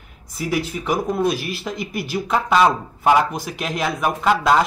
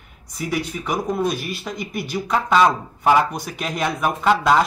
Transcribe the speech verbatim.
se identificando como lojista e pedir o catálogo. Falar que você quer realizar o cadastro